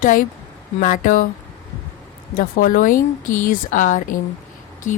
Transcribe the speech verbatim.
type matter. The following keys are in